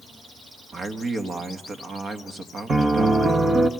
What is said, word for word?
I realized that I was about to die.